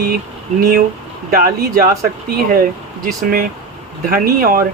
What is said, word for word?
की नींव डाली जा सकती है, जिसमें धनी और